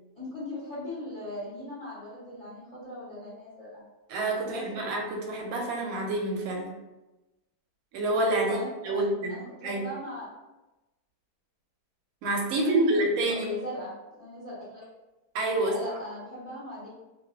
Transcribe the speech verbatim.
انت كنتي بتحبي الليلة مع الولد اللي عينيه خضرا ولا اللي عينيه زرقاء؟ آه كنت بحبها، آه كنت بحبها فعلا مع دايما فعلا، اللي هو اللي عليه اه انا انا ودنا. كنت بحبها ايوه، مع مع ستيفن مع ولا مين؟ اه اللي التاني؟ زرقاء اللي عينيه زرقاء. ايوه لا لا، انا بحبها مع دي.